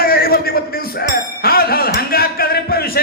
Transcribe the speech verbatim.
ಬಂದಿ ಇವತ್ತು ದಿವಸ. ಹೌದ್ ಹೌದು ಹಂಗ ಆಗ್ತದ್ರಿಪ್ಪ ವಿಷಯ.